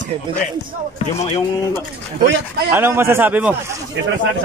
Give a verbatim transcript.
Yung, yung, anong masasabi mo?